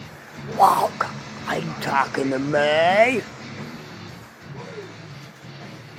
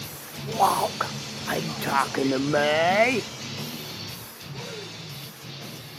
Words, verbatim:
Walk, are you talking to me?